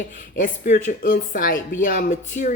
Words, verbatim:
and spiritual insight beyond material